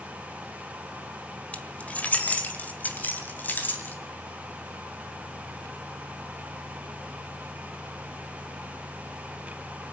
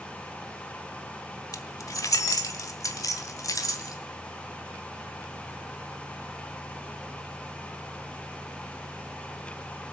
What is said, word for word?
(no speech)